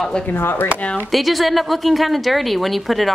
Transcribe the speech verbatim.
Not looking hot right now. They just end up looking kind of dirty when you put it on.